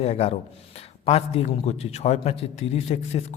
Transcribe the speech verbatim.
এগারো, পাঁচ দিয়ে গুণ করছি, ছয় পাঁচে তিরিশ এক্স